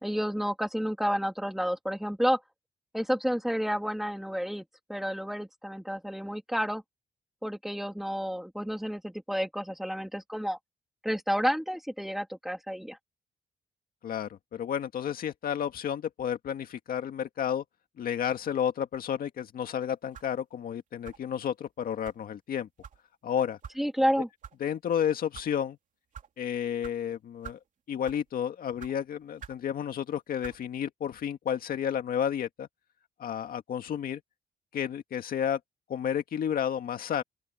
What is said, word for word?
Ellos no, casi nunca van a otros lados. Por ejemplo, esa opción sería buena en Uber Eats, pero el Uber Eats también te va a salir muy caro, porque ellos no, pues, no hacen ese tipo de cosas, solamente es como restaurantes y te llega a tu casa y ya. Claro, pero bueno, entonces sí está la opción de poder planificar el mercado, legárselo a otra persona y que no salga tan caro como ir- tener que ir nosotros para ahorrarnos el tiempo. Ahora, Sí, de- claro. dentro de esa opción, eh, mm, igualito, habría que, n- tendríamos nosotros que definir por fin cuál sería la nueva dieta a, a consumir, que, que sea comer equilibrado, más sano